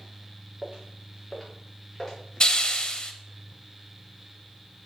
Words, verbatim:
(no speech)